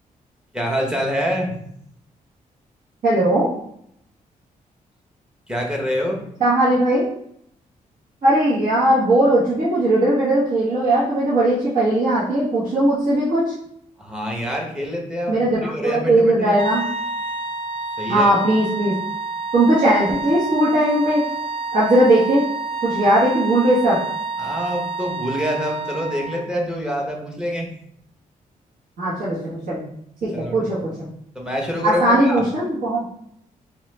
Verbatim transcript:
क्या हाल चाल है? हेलो। क्या कर रहे हो? क्या हाल है भाई? अरे यार, बोर हो चुकी हूँ। कुछ रिडल विडल खेल लो यार, तुम्हें तो बड़ी अच्छी पहेलियां आती है, पूछ लो मुझसे भी कुछ। हाँ यार, खेल लेते हैं। अब मेरा फ्री हो दिमाग रहे थोड़ा हैं बैठे तेज हो बैठे। जाएगा। सही है। हाँ प्लीज प्लीज। तुम तो चैंपियन थे स्कूल टाइम में। अब जरा देखें, कुछ याद है कि भूल गए सब? अब तो भूल गया था। अब चलो देख लेते हैं, जो याद है पूछ लेंगे। हाँ चलो चलो चलो। ठीक है, चलो, पूछो पूछो। तो मैं शुरू करूँ आसानी पहला। पूछना बहुत।